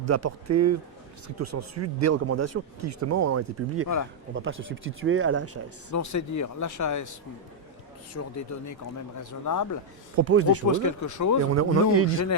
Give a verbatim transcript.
d'apporter stricto sensu des recommandations qui justement ont été publiées. Voilà. On ne va pas se substituer à la H A S. Donc c'est dire, la H A S, sur des données quand même raisonnables, propose, propose des choses, quelque chose. Et on a, on a, Nous,